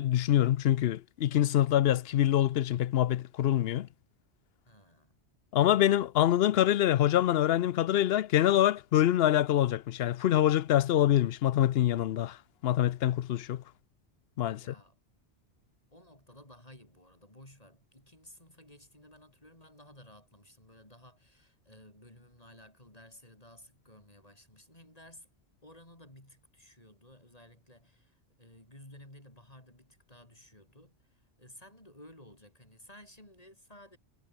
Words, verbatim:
düşünüyorum. Çünkü ikinci sınıflar biraz kibirli oldukları için pek muhabbet kurulmuyor. Ama benim anladığım kadarıyla ve hocamdan öğrendiğim kadarıyla genel olarak bölümle alakalı olacakmış. Yani full havacılık dersi olabilirmiş matematiğin yanında. Matematikten kurtuluş yok maalesef. Ya o noktada daha iyi bu arada. Boş ver. İkinci sınıfa geçtiğimde ben hatırlıyorum, ben daha da rahatlamıştım. Böyle daha e, bölümümle alakalı dersleri daha sık görmeye başlamıştım. Hem ders oranı da bir tık düşüyordu. Özellikle e, güz dönemi değil de baharda bir tık daha düşüyordu. E, sende de öyle olacak. Hani sen şimdi sadece